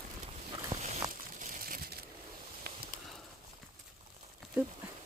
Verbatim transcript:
อึ๊บ